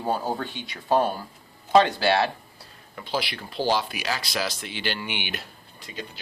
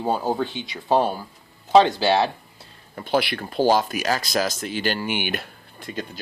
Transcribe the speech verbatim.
You won't overheat your foam quite as bad, and plus you can pull off the excess that you didn't need to get the